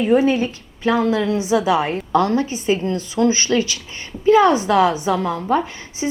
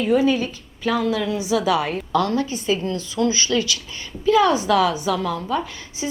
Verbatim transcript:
Yönelik planlarınıza dair almak istediğiniz sonuçlar için biraz daha zaman var. Siz